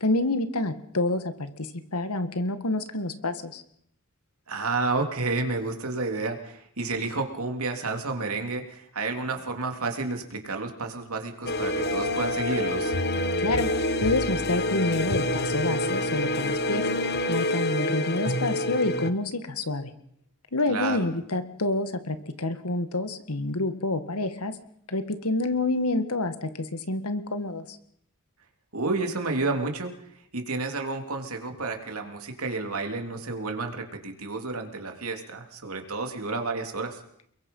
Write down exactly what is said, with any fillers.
También invitan a todos a participar, aunque no conozcan los pasos. Ah, ok, me gusta esa idea. Y si elijo cumbia, salsa o merengue, ¿hay alguna forma fácil de explicar los pasos básicos para que todos puedan seguirlos? Claro, puedes mostrar primero el paso base solo con los pies, marcando el ritmo despacio y con música suave. Luego Claro. invita a todos a practicar juntos, en grupo o parejas, repitiendo el movimiento hasta que se sientan cómodos. Uy, eso me ayuda mucho. ¿Y tienes algún consejo para que la música y el baile no se vuelvan repetitivos durante la fiesta, sobre todo si dura varias horas?